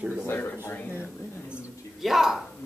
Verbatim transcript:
Yeah.